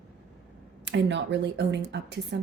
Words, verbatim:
and not really owning up to something.